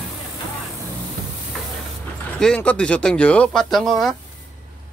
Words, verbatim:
Cái có từ số tầng giữa phát trắng không á?